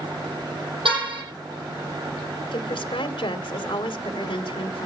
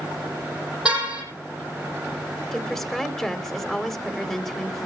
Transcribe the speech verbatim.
To prescribe drugs is always quicker than to inform.